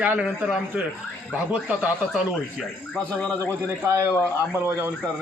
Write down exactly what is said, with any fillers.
त्यानंतर आमचं भागवत कथा आता चालू व्हायची आहे. प्रशासनाच्या वतीने काय अंमलबजावणी करणार?